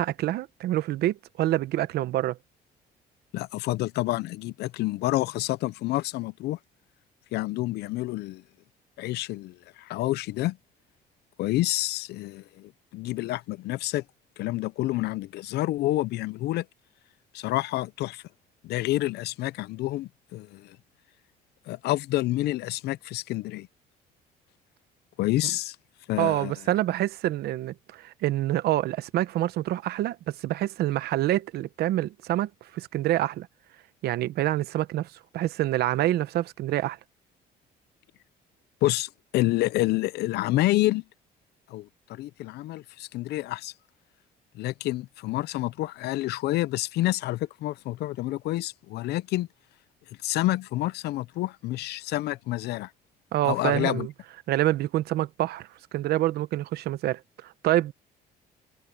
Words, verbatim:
اكلها تعمله في البيت ولا بتجيب اكل من بره؟ لا، افضل طبعا اجيب اكل من بره، وخاصة في مرسى مطروح. في عندهم بيعملوا العيش الحواوشي ده كويس. آه، بتجيب اللحمة بنفسك، الكلام ده كله من عند الجزار وهو بيعمله لك. بصراحة تحفة. ده غير الاسماك عندهم، آه، آه، افضل من الاسماك في اسكندرية. كويس. ف اه بس انا بحس ان ان ان اه الاسماك في مرسى مطروح احلى، بس بحس المحلات اللي بتعمل سمك في اسكندريه احلى. يعني بعيد عن السمك نفسه، بحس ان العمايل نفسها في اسكندريه احلى. بص، ال- ال- العمايل او طريقة العمل في اسكندرية احسن، لكن في مرسى مطروح اقل شويه. بس في ناس على فكره في مرسى مطروح بتعملها كويس، ولكن السمك في مرسى مطروح مش سمك مزارع، اه او اغلبه فاهم. يعني. غالبا بيكون سمك بحر، في اسكندريه برضو ممكن يخش مزارع. طيب.